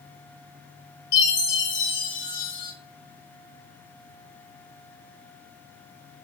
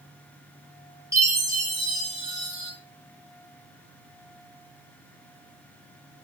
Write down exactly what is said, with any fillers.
(no speech)